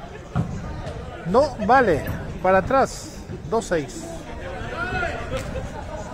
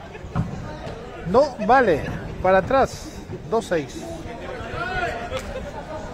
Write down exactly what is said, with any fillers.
No vale. Para atrás. dos seis.